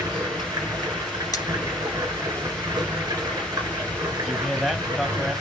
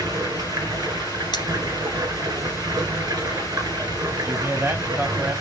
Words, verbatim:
You hear that, Doctor F?